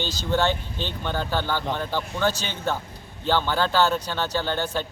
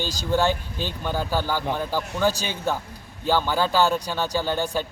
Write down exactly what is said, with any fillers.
शिवराय एक मराठा लाख मराठा पुन्हा एकदा या मराठा आरक्षणाच्या लढ्यासाठी